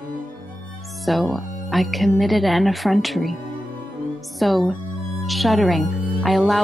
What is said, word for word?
So I committed an effrontery. So, shuddering, I allowed